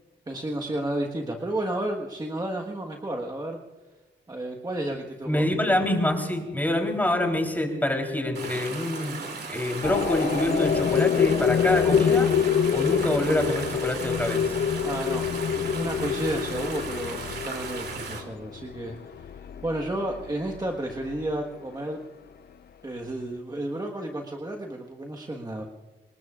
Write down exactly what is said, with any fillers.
Pensé que nos iban a dar distintas. Pero bueno, a ver si nos dan las mismas mejor. A ver, a ver, ¿cuál es la que te tocó Me a dio ti? la misma, sí, me dio la misma. Ahora me dice para elegir entre un eh, brócoli cubierto de chocolate para cada comida o nunca volver a comer chocolate otra vez. Ah, no. Una coincidencia hubo, pero ya no tengo que hacerlo. Así que, bueno, yo en esta preferiría comer el, el brócoli con chocolate, pero porque no sé nada.